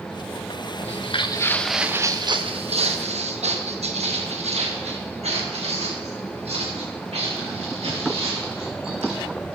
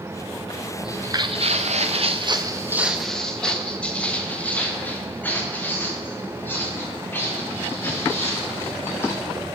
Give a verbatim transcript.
(no speech)